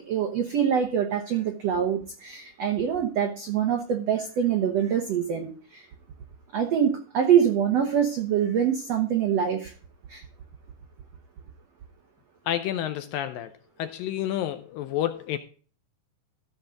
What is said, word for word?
you, you feel like you're touching the clouds, and you know that's one of the best thing in the winter season. I think at least one of us will win something in life. I can understand that. Actually, you know what?